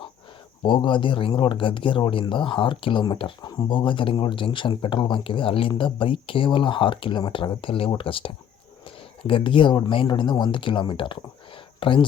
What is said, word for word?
Bogadi ring road ಗದ್ಗೆ ರೋಡಿಂದ ಆರು kilometre. Bogadi ring road junction petrol bunk ಇದೆ, ಅಲ್ಲಿಂದ ಬರೀ ಕೇವಲ ಆರು ಕಿಲೋಮೀಟರ್ ಆಗುತ್ತೆ ಲೇಔಟ್ಗಷ್ಟೇ. ಗದ್ಗೆ ರೋಡ್ ಮೈನ್ ರೋಡಿಂದ ಒಂದು ಕಿಲೋಮೀಟರು. ಟ್ರೈನ್